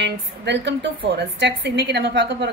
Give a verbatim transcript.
Welcome to Forest Tax. இன்னைக்கு நம்ம பார்க்க போற